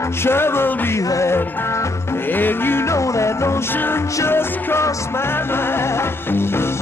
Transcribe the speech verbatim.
trouble we had. And you know that notion just crossed my mind.